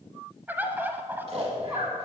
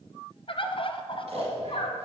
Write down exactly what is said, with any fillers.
(no speech)